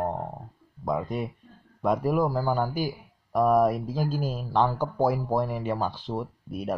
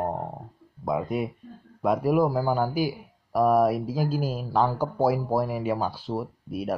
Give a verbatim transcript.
Oh, berarti berarti lo memang nanti uh, intinya gini, nangkep poin-poin yang dia maksud di dalam